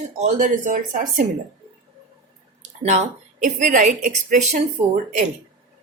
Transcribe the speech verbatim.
all the results are similar. Now, if we write expression for L,